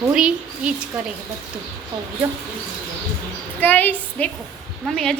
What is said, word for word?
ભૂરી ઈ જ કરે બધું. જો ગાઈસ દેખો મમ્મી હજી